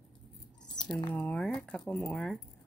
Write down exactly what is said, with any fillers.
Some more, a couple more.